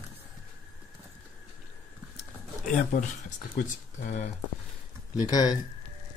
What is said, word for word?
यहाँ पर इसका कुछ लिखा है